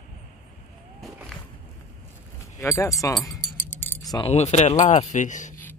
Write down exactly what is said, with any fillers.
I got something. Something went for that live fish.